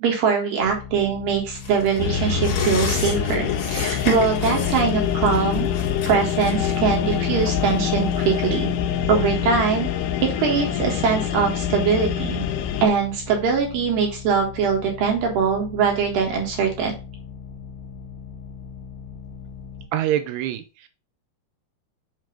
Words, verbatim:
before reacting makes the relationship feel safer. Well, that kind of calm presence can diffuse tension quickly. Over time, it creates a sense of stability, and stability makes love feel dependable rather than uncertain. I agree.